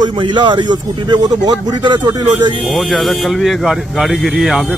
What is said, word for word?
कोई महिला आ रही है स्कूटी पे, वो तो बहुत बुरी तरह चोटिल हो जाएगी। बहुत ज्यादा। कल भी एक गाड़ी, गाड़ी गिरी है यहाँ पे।